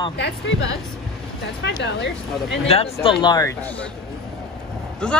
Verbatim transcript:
That's three bucks. That's five dollars. Oh, and that's the large. Does that